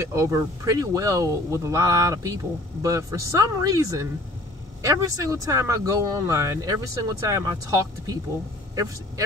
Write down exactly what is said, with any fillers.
over pretty well with a lot of people, but for some reason, every single time I go online, every single time I talk to people, every